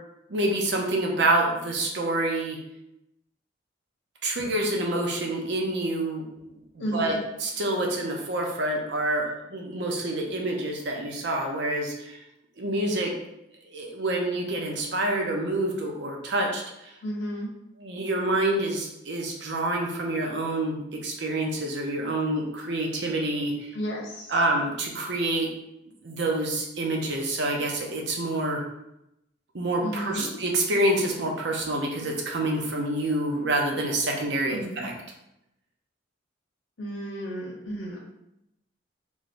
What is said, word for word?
maybe something about the story triggers an emotion in you, but Mhm. still what's in the forefront are m mostly the images that you saw, whereas music, eh, when you get inspired or moved or or touched, your mind is is drawing from your own experiences or your own creativity, Yes. um, to create those images, so I guess it's more more Mhm. pers the experience is more personal because it's coming from you rather than a secondary Mhm. effect. Mm, mhm.